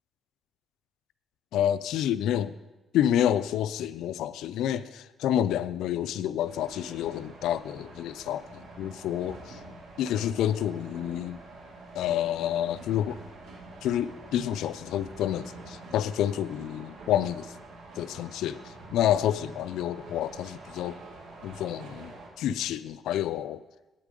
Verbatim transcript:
呃，其实没有，并没有说谁模仿谁，因为他们两个游戏的玩法其实有很大的这个差别。比如说，一个是专注于呃，就是就是音速小子，它是专门它是专注于画面的的呈现。那超级马里奥的话，它是比较注重于剧情，还有